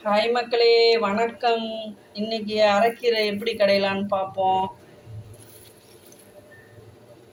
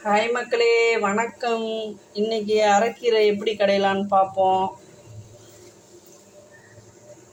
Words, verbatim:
Hi மக்களே, வணக்கம். இன்றைக்கி அரைக்கீரை எப்படி கடையலான்னு பார்ப்போம்.